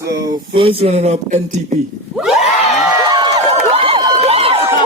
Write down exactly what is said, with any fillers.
The first runner-up N T P.